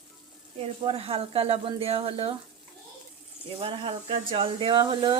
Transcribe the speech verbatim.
এরপর হালকা লবণ দেওয়া হলো, এবার হালকা জল দেওয়া হলো।